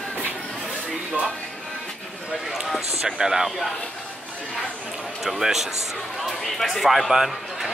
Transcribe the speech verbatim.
Let's check that out. Delicious. Fried bun.